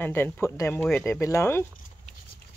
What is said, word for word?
and then put them where they belong.